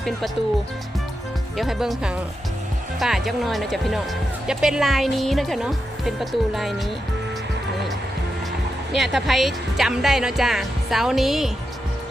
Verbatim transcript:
เป็นประตูเดี๋ยวให้เบิ้งทางป้าจักหน่อยนะจ๊ะพี่น้องจะเป็นลายนี้นะจ๊ะเนาะเป็นประตูลายนี้นี่เนี่ยถ้าใครจำได้เนาะจ้าเสานี้